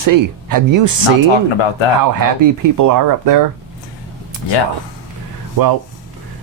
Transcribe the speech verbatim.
See, have you seen Not talking about that. how happy nope. people are up there? Yeah. So, well,